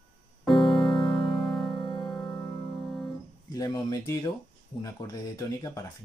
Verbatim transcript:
Le hemos metido un acorde de tónica para finalizar.